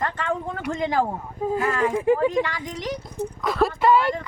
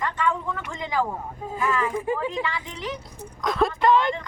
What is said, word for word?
তা কাউর কোনো ভুলে নাও হ্যাঁ ওই না দিলি কোথায়